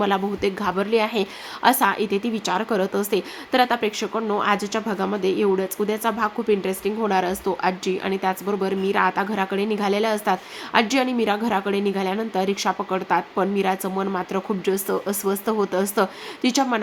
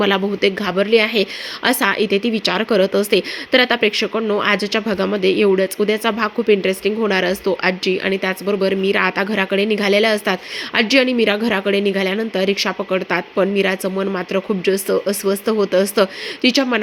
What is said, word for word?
मला बहुतेक घाबरली आहे असा इथे ती विचार करत असते. तर आता प्रेक्षकांनो, आजच्या भागामध्ये एवढंच. उद्याचा भाग खूप इंटरेस्टिंग होणार असतो. आजी आणि त्याचबरोबर मीरा आता घराकडे निघालेल्या असतात. आजी आणि मीरा घराकडे निघाल्यानंतर रिक्षा पकडतात, पण मीराचं मन मात्र खूप जास्त अस्वस्थ होत असतं. तिच्या